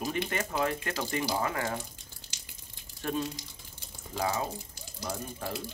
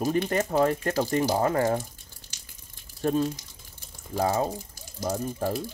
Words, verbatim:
cũng đếm test thôi. Test đầu tiên bỏ nè, sinh, lão, bệnh, tử.